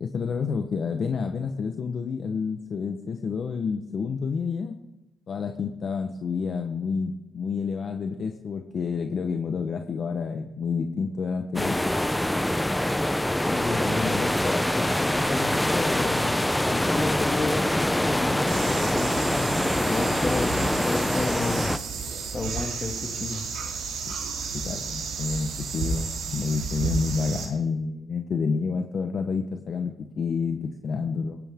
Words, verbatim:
Esa es la otra cosa, porque apenas, apenas salió el segundo día, el, el C S dos, el segundo día ya, todas las skins estaban subidas muy, muy elevadas de precio, porque creo que el motor gráfico ahora es muy distinto de antes. Aguanta el cuchillo. Sí, claro, también el cuchillo muy, muy bacán, entretenido, todo el rato ahí estar sacando el cuchillo, inspeccionándolo.